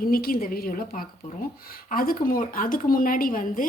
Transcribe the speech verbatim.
இன்றைக்கி இந்த வீடியோவில் பார்க்க போகிறோம். அதுக்கு மு அதுக்கு முன்னாடி வந்து